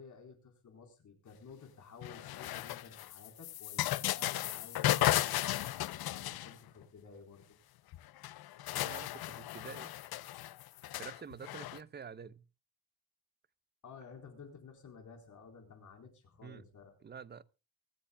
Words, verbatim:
أي طفل مصري كانت نقطة تحول سعيدة جدا في حياتك ولا كنت في ابتدائي برضه؟ أنا كنت في ابتدائي في نفس المدرسة اللي فيها فيها إعدادي. اه يعني انت فضلت في نفس المدرسة، اه ده انت ما عانيتش خالص امم فرق. لا ده